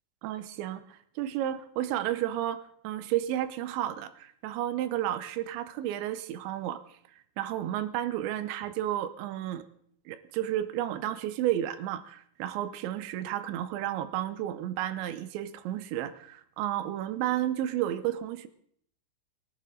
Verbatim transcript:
嗯，行，就是我小的时候，嗯，学习还挺好的，然后那个老师他特别的喜欢我，然后我们班主任他就，嗯，就是让我当学习委员嘛，然后平时他可能会让我帮助我们班的一些同学，嗯，我们班就是有一个同学。